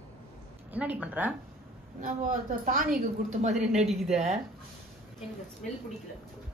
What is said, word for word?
என்னடி பண்ற? நான் தானிக்கு கொடுத்த மாதிரி நடிக்குதே. எனக்கு ஸ்மெல் பிடிக்கல.